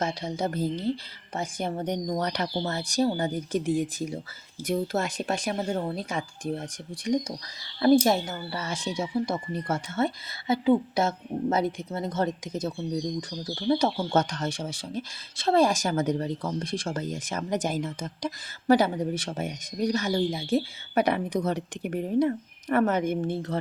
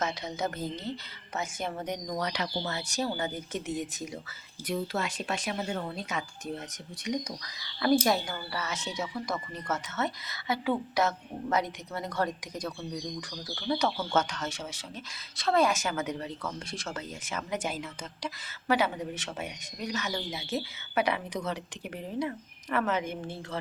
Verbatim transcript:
কাঁঠালটা ভেঙে পাশে আমাদের নোয়া ঠাকুমা আছে ওনাদেরকে দিয়েছিল। যেহেতু আশেপাশে আমাদের অনেক আত্মীয় আছে, বুঝলে তো, আমি যাই না, ওনারা আসে যখন তখনই কথা হয়। আর টুকটাক বাড়ি থেকে মানে ঘরের থেকে যখন বেরোয় উঠোনো টুঠোনো তখন কথা হয় সবার সঙ্গে। সবাই আসে আমাদের বাড়ি, কম বেশি সবাই আসে, আমরা যাই না অত একটা, বাট আমাদের বাড়ি সবাই আসে, বেশ ভালোই লাগে। বাট আমি তো ঘরের থেকে বেরোই না, আমার এমনি ঘর